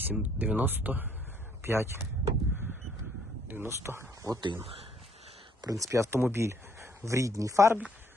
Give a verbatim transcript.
дев'яносто п'ять дев'яносто один. В принципі, автомобіль в рідній фарбі.